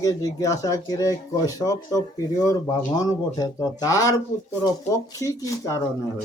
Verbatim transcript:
জিজ্ঞাসা করে কশ্যপ তো প্রিয়র বাহন বটে, তো তার পুত্র পক্ষী কি কারণে হয়?